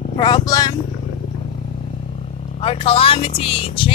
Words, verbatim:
problem or calamity,